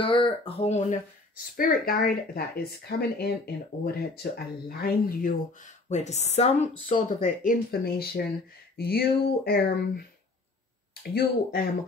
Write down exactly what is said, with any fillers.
your own spirit guide that is coming in in order to align you with some sort of information you um you um